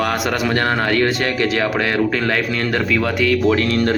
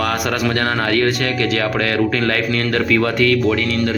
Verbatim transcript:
આ સરસ મજાના નારિયેળ છે કે જે આપણે રૂટીન લાઈફની અંદર પીવાથી બોડીની અંદર